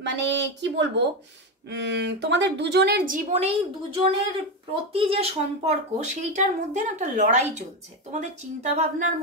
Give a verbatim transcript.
মানে কি বলবো, তোমাদের দুজনের জীবনেই দুজনের প্রতি যে সম্পর্ক সেইটার মধ্যে না একটা লড়াই চলছে, তোমাদের চিন্তা ভাবনার